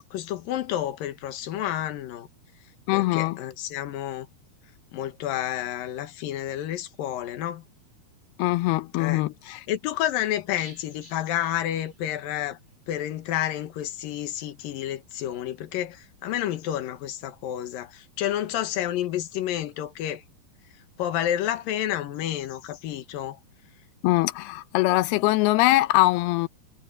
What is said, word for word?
A questo punto per il prossimo anno, perché Mhm, eh, siamo molto a- alla fine delle scuole, no? mhm, Eh. mhm. E tu cosa ne pensi di pagare per, eh, per entrare in questi siti di lezioni? Perché a me non mi torna questa cosa. Cioè, non so se è un investimento che può valer la pena o meno, capito? Mm. Allora, secondo me ha un